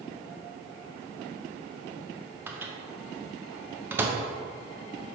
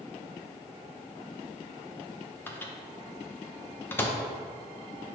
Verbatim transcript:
(no speech)